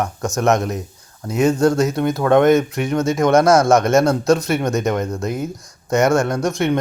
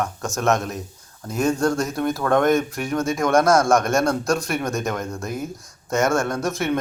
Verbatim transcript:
कसं लागले. आणि हे जर दही तुम्ही थोडा वेळ फ्रीजमध्ये ठेवला ना, लागल्यानंतर फ्रीजमध्ये ठेवायचं. दही तयार झाल्यानंतर फ्रीजमध्ये